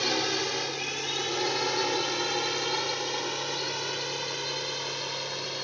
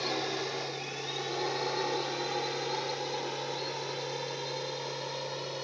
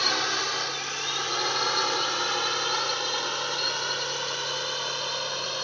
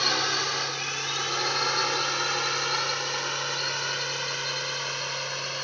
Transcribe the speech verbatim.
(no speech)